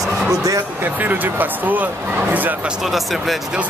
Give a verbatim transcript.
O Deco, que é filho de pastor, e já pastor da Assembleia de Deus.